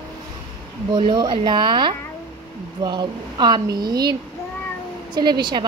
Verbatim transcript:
बोलो अल्लाह वाह आमीन। चले भी शाबाश।